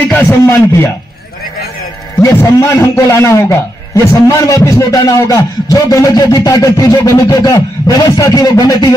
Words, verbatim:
का सम्मान किया, ये सम्मान हमको लाना होगा, ये सम्मान वापस लौटाना होगा। जो कमेटियों की ताकत थी, जो कमेटियों का व्यवस्था थी, वो कमेटी